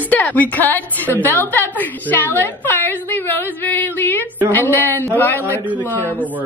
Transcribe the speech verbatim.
step. We cut the bell pepper, shallot, parsley, rosemary leaves, and then garlic cloves.